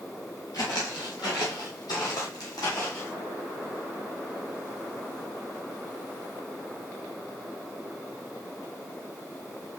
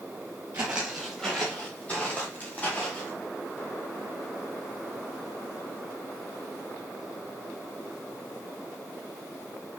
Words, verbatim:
(no speech)